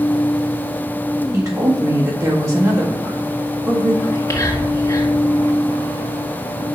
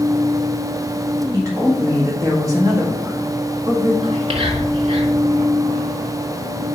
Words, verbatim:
He told me that there was another one. Oh, really?